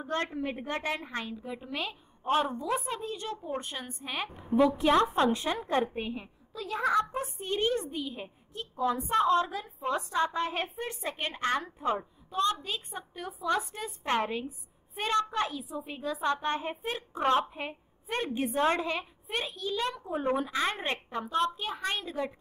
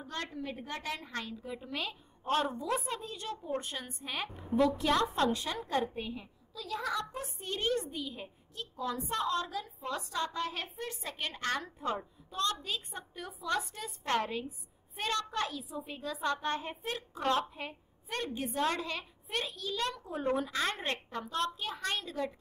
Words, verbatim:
Gut, midgut and hindgut में, और वो सभी जो पोर्शंस हैं वो क्या फंक्शन करते हैं। तो यहाँ आपको सीरीज दी है कि कौन सा ऑर्गन फर्स्ट आता है, फिर सेकेंड एंड थर्ड। तो आप देख सकते हो फर्स्ट इज फेरिंग्स, फिर आपका ईसोफेगस आता है, फिर क्रॉप है, फिर गिजर्ड है, फिर इलम, कोलोन एंड रेक्टम। तो आपके हाइंड गट